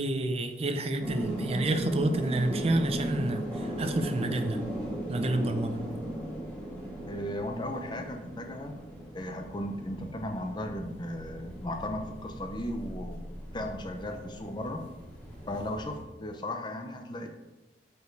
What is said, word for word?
ايه إيه الحاجات اللي يعني ايه الخطوات اللي انا امشيها علشان ادخل في المجال ده، مجال البرمجه؟ آه، وانت اول حاجه هتحتاجها، آه، هتكون انت بتتكلم مع مدرب آه، معتمد في القصه دي وفعلا شغال في السوق بره. فلو شفت صراحه يعني هتلاقي